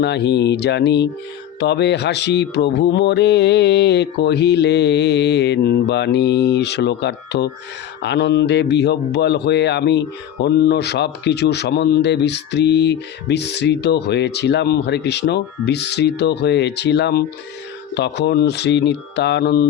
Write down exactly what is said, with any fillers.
নাহি জানি, তবে হাসি প্রভু মোরে কহিলেন বাণী। শ্লোকার্থ। আনন্দে বিহ্বল হয়ে আমি অন্য সব কিছু সম্বন্ধে বিস্তৃ বিস্মৃত হয়েছিলাম। হরে কৃষ্ণ। বিস্মৃত হয়েছিলাম। তখন শ্রী নিত্যানন্দ